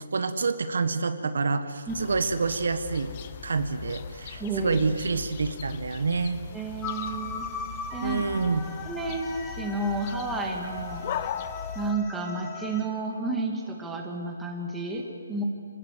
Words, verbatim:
ココナッツって感じだったから、すごい過ごしやすい感じで、すごいリフレッシュできたんだよね。えー、久米市のハワイのなんか街の雰囲気とかはどんな感じ？